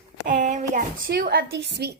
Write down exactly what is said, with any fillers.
And we got two of these sweet